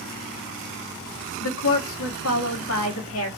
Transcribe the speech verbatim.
The corpse was followed by the pair.